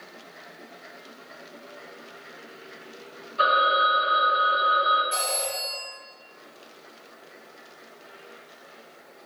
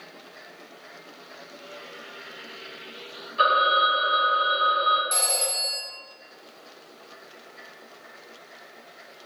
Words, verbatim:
(no speech)